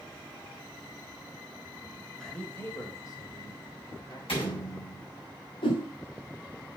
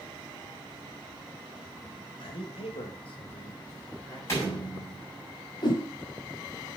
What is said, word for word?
New paper.